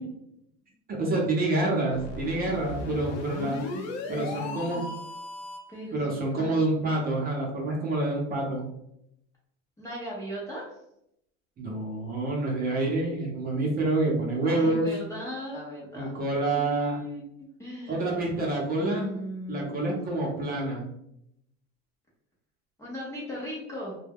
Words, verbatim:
O sea, tiene garras, tiene garras, pero, pero, la, pero son como, pero Pero son como de un pato, ajá, la forma es como la de un pato. ¿una gaviota? No, no es de aire, es un mamífero que pone Ay, huevos ¿verdad? con ¿Verdad? cola. Sí. Otra pista, la cola, la Mm, cola es como plana. un ornitorrinco.